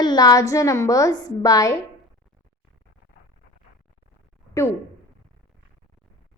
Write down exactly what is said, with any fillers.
larger numbers by two.